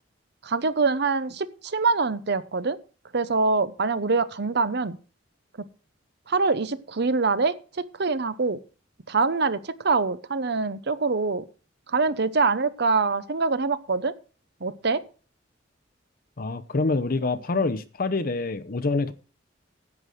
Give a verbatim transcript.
가격은 한 십칠만 원대였거든? 그래서 만약 우리가 간다면 그 팔월 이십구일 날에 체크인하고 다음 날에 체크아웃 하는 쪽으로 가면 되지 않을까 생각을 해봤거든? 어때? 아, 그러면 우리가 팔월 이십팔일에 오전에